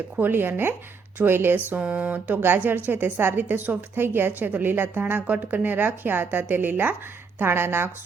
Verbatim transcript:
ખોલી અને જોઈ લેશું. તો ગાજર છે તે સારી રીતે સોફ્ટ થઈ ગયા છે. તો લીલા ધાણા કટ કરીને રાખ્યા હતા તે લીલા ધાણા નાખશું.